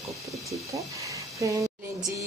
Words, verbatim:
कुछ ठीक है फ्रेंड जी।